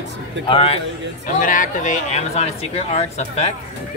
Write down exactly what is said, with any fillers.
All right, I'm gonna activate Amazon Secret Arts effect.